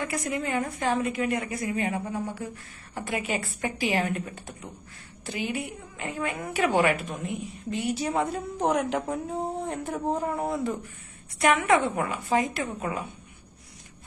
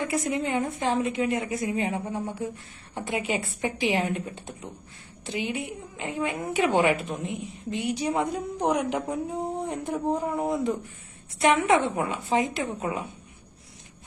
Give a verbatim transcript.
ഇറക്കിയ സിനിമയാണ്, ഫാമിലിക്ക് വേണ്ടി ഇറക്കിയ സിനിമയാണ്. അപ്പൊ നമുക്ക് അത്രയൊക്കെ എക്സ്പെക്ട് ചെയ്യാൻ വേണ്ടി പറ്റത്തുള്ളൂ. ത്രീ ഡി എനിക്ക് ഭയങ്കര ബോറായിട്ട് തോന്നി. ബി ജി എം അതിലും ബോർ. എന്റെ പൊന്നോ എന്തൊരു ബോറാണോ എന്തോ. സ്റ്റണ്ടൊക്കെ കൊള്ളാം, ഫൈറ്റൊക്കെ കൊള്ളാം.